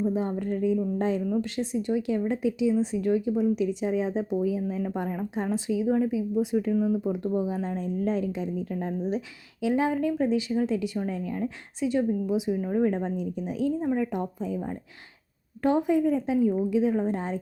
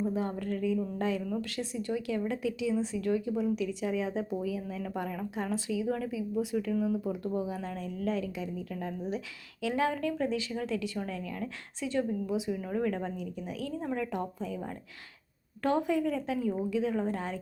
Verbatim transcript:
അവരുടെ ഇടയിൽ ഉണ്ടായിരുന്നു. പക്ഷേ സിജോയ്ക്ക് എവിടെ തെറ്റിയെന്ന് സിജോയ്ക്ക് പോലും തിരിച്ചറിയാതെ പോയി എന്ന് തന്നെ പറയണം. കാരണം ശ്രീതുവാണ് ബിഗ് ബോസ് വീട്ടിൽ നിന്ന് പുറത്തു പോകാമെന്നാണ് എല്ലാവരും കരുതിയിട്ടുണ്ടായിരുന്നത്. എല്ലാവരുടെയും പ്രതീക്ഷകൾ തെറ്റിച്ചുകൊണ്ട് തന്നെയാണ് സിജോ ബിഗ് ബോസ് വീടിനോട് വിട പറഞ്ഞിരിക്കുന്നത്. ഇനി നമ്മുടെ ടോപ്പ് ഫൈവ് ആണ്. ടോപ്പ് ഫൈവിൽ എത്താൻ യോഗ്യതയുള്ളവരായിരിക്കും